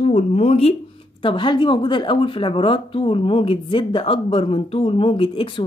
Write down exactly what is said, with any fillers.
طول موجة. طب هل دي موجودة الأول في العبارات؟ طول موجة زد أكبر من طول موجة إكس